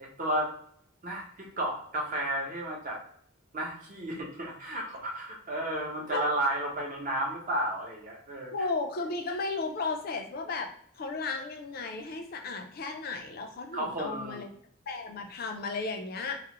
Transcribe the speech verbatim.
ไอตัวนะที่เกาะกาแฟที่มาจากนะขี้เออมันจะละลายลงไปในน้ำหรือเปล่าอะไรอย่างเงี้ยเออโอ้คือบีก็ไม่รู้ process ว่าแบบเขาล้างยังไงให้สะอาดแค่ไหนแล้วเขาถึงเอามาเลยกาแฟมาทำอะไรอย่างเงี้ย